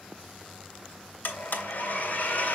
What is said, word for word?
(no speech)